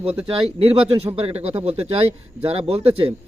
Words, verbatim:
বলতে চাই নির্বাচন সম্পর্কে একটা কথা বলতে চাই, যারা বলতেছে